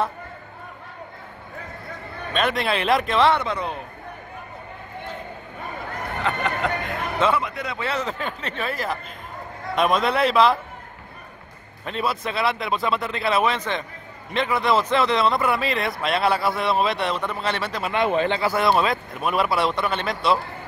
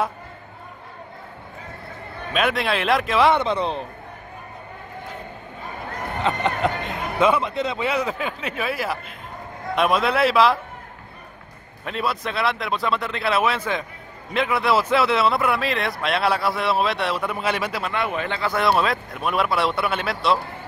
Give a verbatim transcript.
Melvin Aguilar, qué bárbaro. Te vas a mantener apoyando el niño ahí ya. Además de Leiva. Benny Bot se garante el boxeo amateur nicaragüense. Miércoles de boxeo de Don Onofre Ramírez. Vayan a la casa de Don Obed a degustar un alimento en Managua. Es la casa de Don Obed, el buen lugar para degustar un alimento.